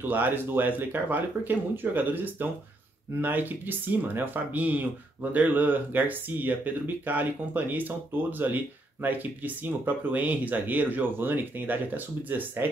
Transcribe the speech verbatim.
titulares do Wesley Carvalho, porque muitos jogadores estão na equipe de cima, né? O Fabinho, Vanderlan, Garcia, Pedro Bicalho e companhia estão todos ali na equipe de cima. O próprio Henry, zagueiro, Giovani, que tem idade até sub dezessete,